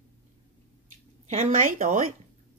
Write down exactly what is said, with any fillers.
Hai mấy tuổi.